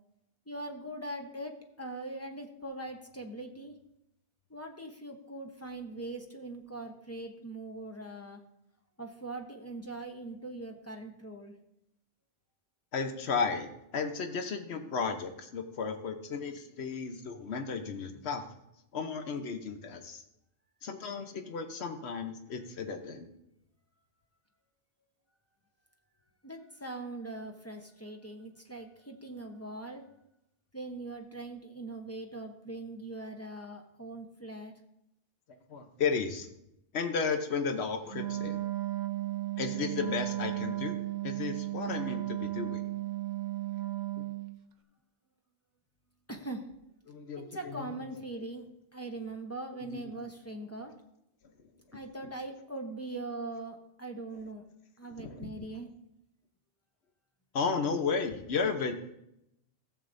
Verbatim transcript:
You are good at it uh, and it provides stability. What if you could find ways to incorporate more uh, of what you enjoy into your current role? I've tried. I've suggested new projects, look for opportunities to mentor junior staff, or more engaging tasks. Sometimes it works, sometimes it's a dead end. That sound uh, frustrating. It's like hitting a wall when you are trying to innovate or bring your uh, own flair. It is. And that's when the dog creeps in. Is this the best I can do? Is this what I meant to be doing? It's a common feeling. I remember when I was younger, I thought I would be a, I don't know, a veterinarian. Oh, no way. You're a vet.